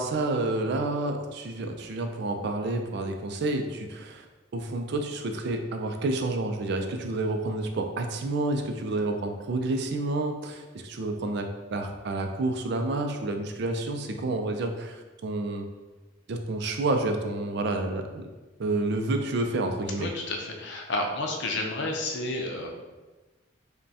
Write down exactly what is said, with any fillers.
Ça, heu, là, tu viens tu viens pour en parler, pour avoir des conseils et tu au fond de toi, tu souhaiterais avoir quel changement? Je veux dire, est-ce que tu voudrais reprendre le sport activement? Est-ce que tu voudrais reprendre progressivement? Est-ce que tu voudrais prendre la la à la course ou la marche ou la musculation? C'est quoi, on va dire, ton dire ton choix? Je veux dire ton voilà, la heu, «le vœu que tu veux faire» entre Oui, guillemets. tout à fait. Alors moi, ce que j'aimerais, c'est, heu